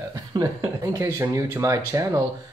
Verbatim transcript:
In case you're new to my channel,